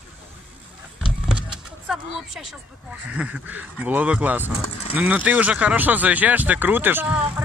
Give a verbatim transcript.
Це було б ще щас би класно. Було б класно. Ну, ну ти вже хорошо заїжджаєш, ти крутиш.